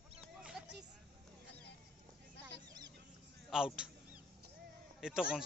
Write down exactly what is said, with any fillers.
पच्चीस आउट। ये तो कौन